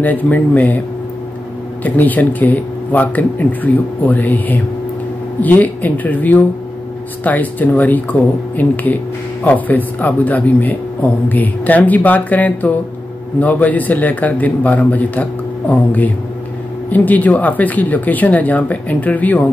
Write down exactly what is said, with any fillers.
Management में technician के walk-in interview हो रहे हैं। ये इंटरव्यू सत्ताईस जनवरी को इनके ऑफिस अबू धाबी में होंगे। टाइम की बात करें तो नौ बजे से लेकर दिन बारह बजे तक होंगे। इनकी जो ऑफिस की लोकेशन है जहाँ पे इंटरव्यू होंगे